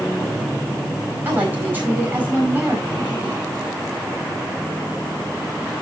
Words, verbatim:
I like to be treated as an American.